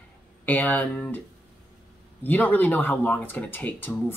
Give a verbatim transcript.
and you don't really know how long it's going to take to move